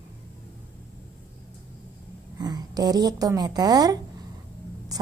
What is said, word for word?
Nah, dari hektometer